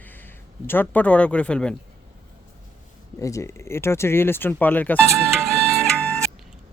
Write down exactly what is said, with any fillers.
ঝটপট অর্ডার করে ফেলবেন। এই যে এটা হচ্ছে রিয়েল স্টোন পার্লের কাছ থেকে